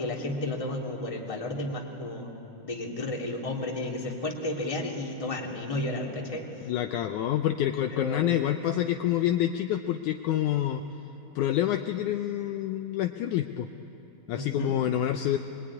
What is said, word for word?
que la gente lo toma como por el valor del más como de que grr, el hombre tiene que ser fuerte, pelear y tomar y no llorar, ¿cachai? La cagó, porque con, con Nana igual pasa que es como bien de chicas porque es como problemas que tienen las girlies, po. Así como enamorarse de